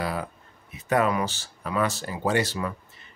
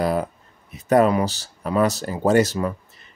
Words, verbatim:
estábamos, además en Cuaresma,